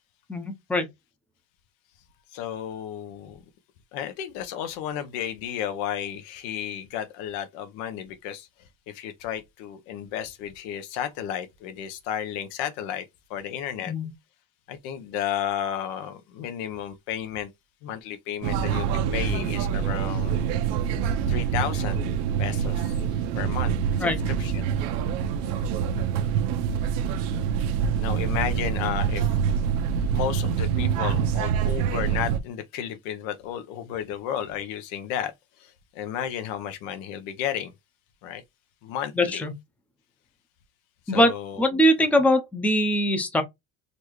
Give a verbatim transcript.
Mhm. Right. So I think that's also one of the idea why he got a lot of money, because if you try to invest with his satellite, with his Starlink satellite for the internet, Mhm. I think the minimum payment, monthly payment that you'll be paying is around three thousand pesos per month Right. subscription. Now imagine uh, if most of the people all over, not in the Philippines, but all over the world are using that. Imagine how much money he'll be getting, right? That's Monthly. true. But So what do you think about the stock?